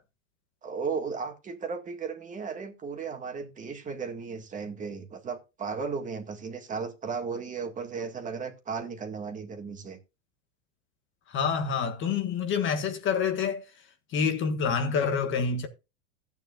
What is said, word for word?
ओ, आपकी तरफ भी गर्मी है? अरे पूरे हमारे देश में गर्मी है इस टाइम पे, मतलब पागल हो गए हैं, पसीने से हालत खराब हो रही है, ऊपर से ऐसा लग रहा है खाल निकलने वाली है गर्मी से। हाँ हाँ, तुम मुझे मैसेज कर रहे थे कि तुम प्लान कर रहे हो कहीं।